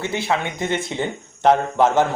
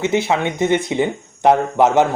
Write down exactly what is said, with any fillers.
প্রকৃতির সান্নিধ্যে যে ছিলেন তার বারবার